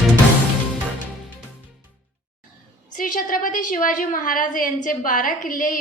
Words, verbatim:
श्री छत्रपती शिवाजी महाराज यांचे बारा किल्ले